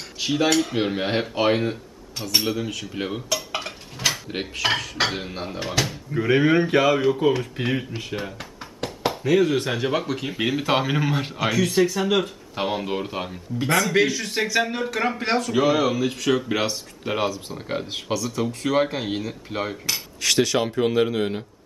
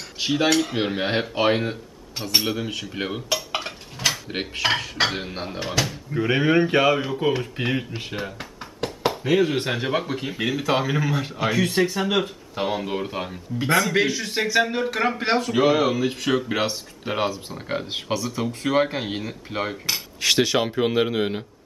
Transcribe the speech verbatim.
Çiğden gitmiyorum ya. Hep aynı hazırladığım için pilavı. Direkt pişmiş üzerinden devam ediyor. Göremiyorum ki abi, yok olmuş, pili bitmiş ya. Ne yazıyor sence? Bak bakayım. Benim bir tahminim var. Aynı. iki yüz seksen dört. Tamam, doğru tahmin. Bitsin ben beş yüz seksen dört gram pilav sokuyorum. Yok yok, onda hiçbir şey yok. Biraz kütle lazım sana kardeşim. Hazır tavuk suyu varken yeni pilav yapıyorum. İşte şampiyonların öğünü.